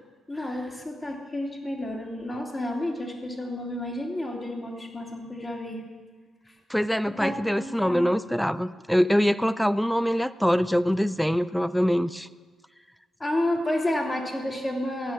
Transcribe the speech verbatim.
Não, esse sotaque que a gente melhora. Nossa, realmente, acho que esse é o nome mais genial de animal de estimação que eu já vi. Pois é, meu pai que deu esse nome, eu não esperava. Eu, eu ia colocar algum nome aleatório de algum desenho, provavelmente. Ah, pois é, a Matilda chama